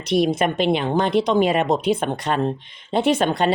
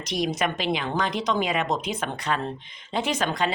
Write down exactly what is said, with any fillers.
ทีมจำเป็นอย่างมากที่ต้องมีระบบที่สำคัญและที่สำคัญ